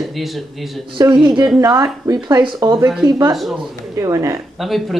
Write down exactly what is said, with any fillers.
These are, these are so he key did buttons. Not replace all the key buttons? Doing it. Let me put it